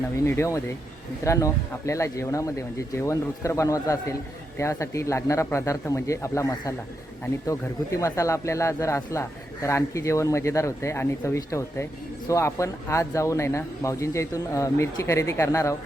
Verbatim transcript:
नवीन व्हिडिओमध्ये मित्रांनो, आपल्याला जेवणामध्ये म्हणजे जेवण रुचकर बनवायचं असेल त्यासाठी लागणारा पदार्थ म्हणजे आपला मसाला, आणि तो घरगुती मसाला आपल्याला जर असला तर आणखी जेवण मजेदार होतं आहे आणि चविष्ट होतं आहे. सो आपण आज जाऊन आहे ना भाऊजींच्या इथून मिरची खरेदी करणार आहोत.